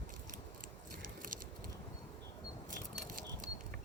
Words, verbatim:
(no speech)